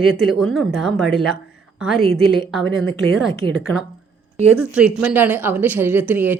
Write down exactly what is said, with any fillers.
ശരീരത്തിൽ ഒന്നും ഉണ്ടാകാൻ പാടില്ല. ആ രീതിയിൽ അവനെ ഒന്ന് ക്ലിയർ ആക്കി എടുക്കണം. ഏത് ട്രീറ്റ്മെൻറ്റാണ് അവൻ്റെ ശരീരത്തിന്